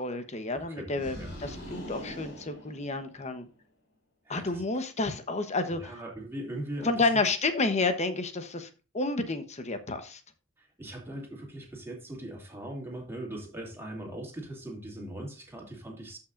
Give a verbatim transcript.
wollte, ja, damit Okay. der das Blut auch schön zirkulieren kann. Ah, du musst das aus also Ja, irgendwie irgendwie von ich deiner Stimme her denke ich, dass das unbedingt zu dir passt. Ich habe halt wirklich bis jetzt so die Erfahrung gemacht, ne, das erst einmal ausgetestet und diese neunzig Grad, die fand ich